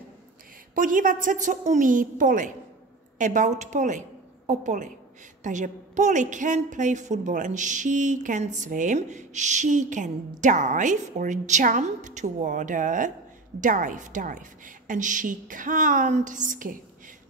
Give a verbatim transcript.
Podívat se, co umí Polly. About Polly. O Polly. Takže Polly can play football and she can swim. She can dive or jump to water. Dive, dive. And she can't ski.